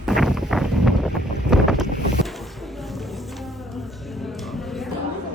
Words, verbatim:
(no speech)